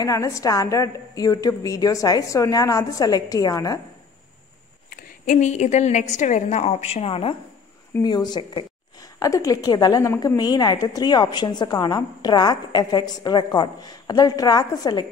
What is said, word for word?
ആണ് standard YouTube video size. So ഞാൻ അത് സെലക്ട് ചെയ്യാണ്. ഇനി ഇതിൽ നെക്സ്റ്റ് വരുന്ന ഓപ്ഷനാണ് മ്യൂസിക്. അത് ക്ലിക്ക് ചെയ്താൽ നമുക്ക് മെയിൻ ആയിട്ട് ത്രീ ഓപ്ഷൻസ് കാണാം: ട്രാക്ക്, എഫക്ട്സ്, റെക്കോർഡ്. അതിൽ ട്രാക്ക് സെലക്ട്